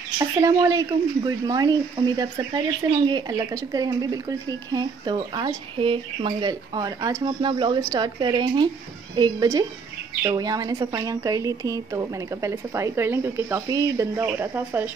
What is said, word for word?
अस्सलामुअलैकुम, good morning. उम्मीद है आप सब खैरियत से होंगे। अल्लाह का शुक्र है हम भी बिल्कुल ठीक हैं। तो आज है मंगल और आज हम अपना व्लॉग स्टार्ट कर रहे हैं एक बजे। तो यहाँ मैंने सफाइयाँ कर ली थी, तो मैंने कहा पहले सफाई कर लें क्योंकि काफ़ी गंदा हो रहा था फ़र्श